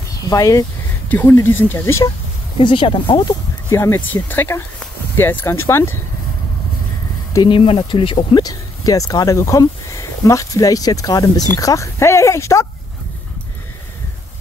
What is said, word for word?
weil die Hunde, die sind ja sicher, gesichert am Auto. Wir haben jetzt hier einen Trecker, der ist ganz spannend. Den nehmen wir natürlich auch mit. Der ist gerade gekommen, macht vielleicht jetzt gerade ein bisschen Krach. Hey, hey, hey, stopp!